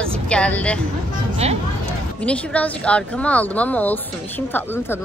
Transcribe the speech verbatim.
Birazcık geldi. Hı? Güneşi birazcık arkama aldım ama olsun. Şimdi tatlının tadına